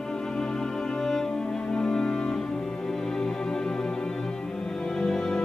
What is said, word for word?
(no speech)